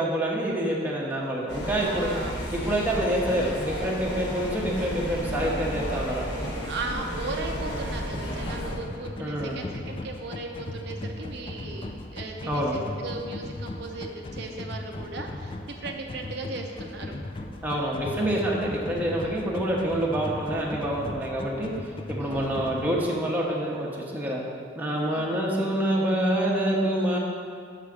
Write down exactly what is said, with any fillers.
example ఇది చెప్పాను దానివల్ల ఇంకా ఇప్పుడు ఇప్పుడైతే అట్లా చేస్తలేదు డిఫరెంట్ డిఫరెంట్ గురించి డిఫరెంట్ డిఫరెంట్ సాహిత్యం చేస్తూ ఉన్నారు మ్యూజిక్ కంపోజ్ చేసే వాళ్ళు కూడా డిఫరెంట్ డిఫరెంట్గా చేస్తున్నారు అవును డిఫరెంట్ చేసినట్టే డిఫరెంట్ చేసినప్పటికీ ఇప్పుడు కూడా ట్యూన్లు బాగుంటున్నాయి అన్నీ బాగుంటున్నాయి కాబట్టి ఇప్పుడు మొన్న డ్యూట్ సినిమాలో వచ్చి వచ్చింది కదా నా మనసు